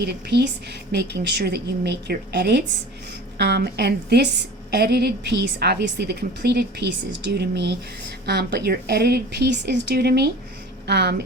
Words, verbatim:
piece, making sure that you make your edits. Um, and this edited piece, obviously the completed piece is due to me, um, but your edited piece is due to me. Um,